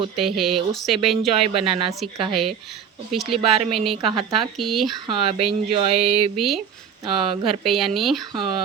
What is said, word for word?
होते हैं, उससे बेंजॉय बनाना सीखा है। पिछली बार मैंने कहा था कि बेंजॉय भी घर पे यानी